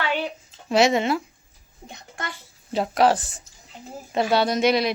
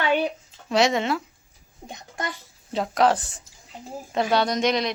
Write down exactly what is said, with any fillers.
माहित आहे ना झक्कास झक्कास तर दादून दिलेले